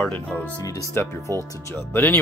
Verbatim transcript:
garden hose. You need to step your voltage up. But anyway.